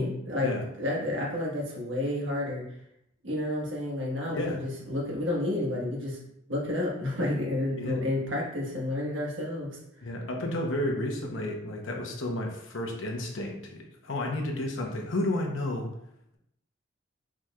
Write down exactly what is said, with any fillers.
Like, Yeah. that I feel like that's way harder, you know what I'm saying? Like, now we can Yeah. just look at we don't need anybody, we just look it up, like, and and Yep. and practice and learn it ourselves. Yeah, up until very recently, like, that was still my first instinct. "Oh, I need to do something. Who do I know?"